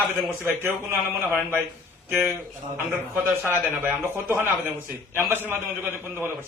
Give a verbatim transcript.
আবেদন করছি ভাই, কেউ কোনো মনে করেন ভাই কে আমরা কথা সারা দেয় না ভাই, আমরা কতখানে আবেদন করছি, এম্বাসির মাধ্যমে যোগাযোগ বন্ধ করে